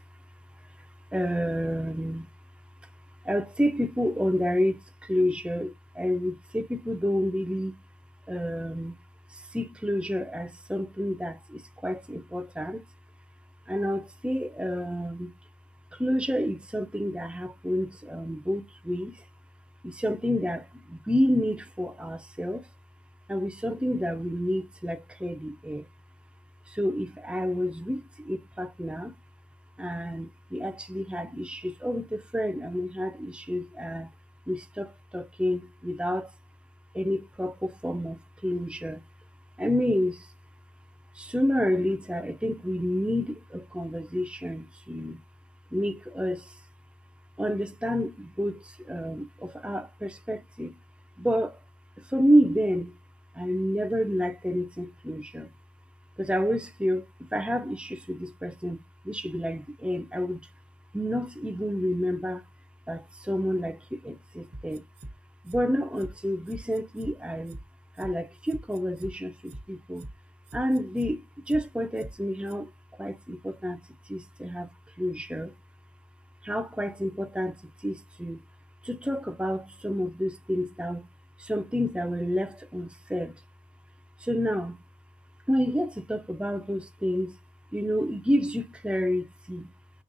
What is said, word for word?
Um, I would say people underrate closure. I would say people don't really um, see closure as something that is quite important. And I would say um, closure is something that happens um, both ways. It's something that we need for ourselves, and it's something that we need to like clear the air. So if I was with a partner and we actually had issues, or with a friend and we had issues and we stopped talking without any proper form of closure, I mean, sooner or later, I think we need a conversation to make us understand both um, of our perspective. But for me, then, I never liked anything closure because I always feel if I have issues with this person, this should be like the end. I would not even remember that someone like you existed. But not until recently, I had like few conversations with people, and they just pointed to me how quite important it is to have closure, how quite important it is to to talk about some of those things that some things that were left unsaid. So now when you get to talk about those things, you know, it gives you clarity.